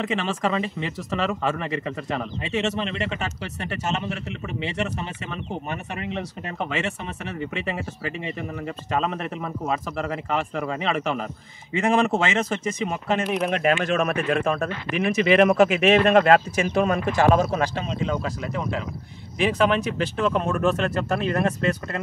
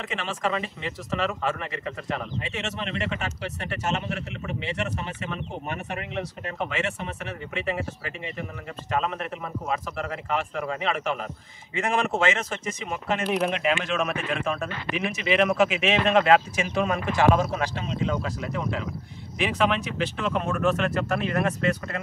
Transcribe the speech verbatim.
నమస్కారం అండి, మీరు చూస్తున్నారు అరుణ్ అగ్రికల్చర్ ఛానల్. అయితే ఈ రోజు మన వీడియో టాపిక్ వచ్చిందంటే చాలా మంది రైతులు ఇప్పుడు మేజర్ సమస్య మనకు మన సరౌండింగ్ లో చూసుకుంటే కనుక వైరస్ సమస్య అనేది విపరీతంగా అయితే స్ప్రెడింగ్ అవుతుందని చెప్పి చాలా మంది రైతులు మనకు వాట్సాప్ ద్వారా కానీ కాల్స్ ద్వారా కానీ అడుగుతా ఉన్నారు. ఈ విధంగా మనకు వైరస్ వచ్చేసి మొక్క అనేది ఈ విధంగా డ్యామేజ్ అవడం అయితే జరుగుతూ ఉంటుంది. దీని నుంచి వేరే మొక్కకు ఇదే విధంగా వ్యాప్తి చెందుతూ మనకు చాలా వరకు నష్టం వచ్చే అవకాశాలు అయితే ఉంటాయి. దీనికి సంబంధించి బెస్ట్ ఒక మూడు డోసులు చెప్తాను. ఈ విధంగా స్ప్రే చేసుకుంటే